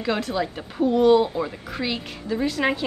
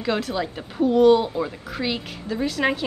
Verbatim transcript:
go to like the pool or the creek. The reason I can't